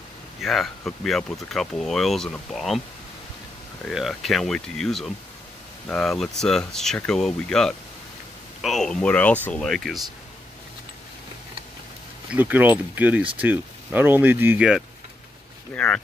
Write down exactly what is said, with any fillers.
yeah, hooked me up with a couple oils and a balm. I uh, can't wait to use them. Uh, let's, uh, let's check out what we got. Oh, and what I also like is, look at all the goodies too. Not only do you get yeah,